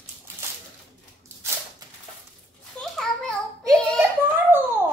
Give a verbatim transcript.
Can you help me open it? It's in the bottle.